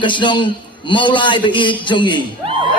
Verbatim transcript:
cái nông mau lai bị y trong nhỉ